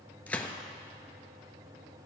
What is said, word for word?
(no speech)